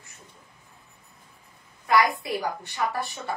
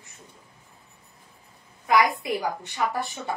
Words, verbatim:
Price পেয়ে বাপু সাতাশশো টাকা।